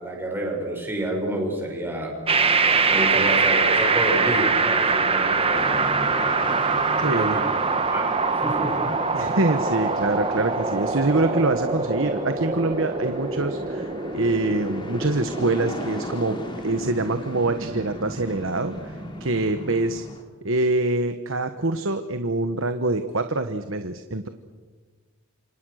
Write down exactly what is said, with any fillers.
a la carrera, pero sí, algo me gustaría me gustaría hacer, empezar por el libro, ¿sabes? Simplemente Qué bien. manual. Sí, claro, claro que sí. Estoy seguro que lo vas a conseguir. Aquí en Colombia hay muchos, eh, muchas escuelas que es como, eh, se llama como bachillerato acelerado, que ves eh, cada curso en un rango de cuatro a seis meses. Ento-